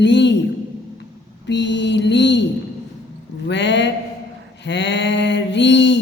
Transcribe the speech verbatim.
ली, पीली, वे हैरी।